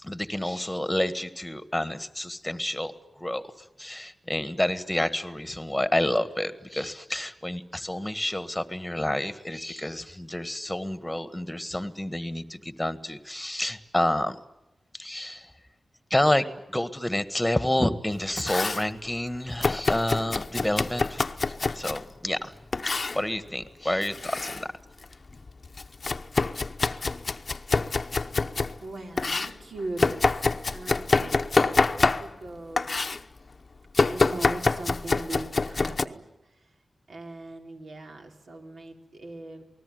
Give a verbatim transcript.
but they can also lead you to an substantial growth. And that is the actual reason why I love it, because when a soulmate shows up in your life, it is because there's some growth and there's something that you need to get done to um, kind of like go to the next level in the soul ranking uh, development. So yeah, what do you think? What are your thoughts on that? Well, I'm curious. Um, because there's always something new to happen. And yeah, soulmate uh,